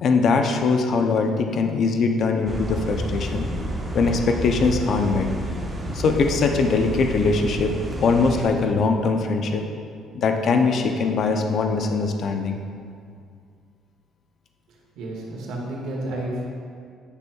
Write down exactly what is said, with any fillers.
And that shows how loyalty can easily turn into the frustration when expectations aren't met. So it's such a delicate relationship, almost like a long term friendship that can be shaken by a small misunderstanding. Yes, something else I